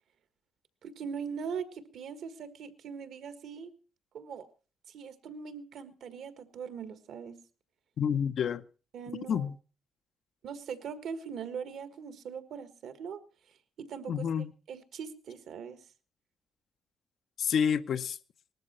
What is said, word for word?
Porque no hay nada que piense, o sea, que, que me diga así, como, sí, esto me encantaría tatuármelo, ¿sabes? Mm, ya. O sea, no, no sé, creo que al final lo haría como solo por hacerlo y tampoco es el, Ujú. el chiste, ¿sabes? Sí, pues.